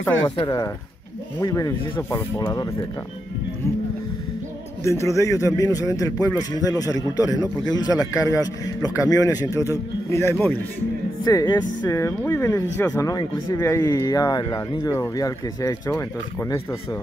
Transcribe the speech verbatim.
Esto va a ser uh, muy beneficioso para los pobladores de acá. Dentro de ello también no solamente el pueblo, sino de los agricultores, ¿no? Porque usan las cargas, los camiones, entre otras unidades móviles. Sí, es eh, muy beneficioso, ¿no? Inclusive hay ya el anillo vial que se ha hecho, entonces con estos... Uh,